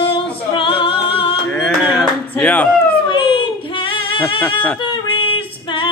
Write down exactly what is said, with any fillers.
Yeah. Yeah. Sweet Calvary's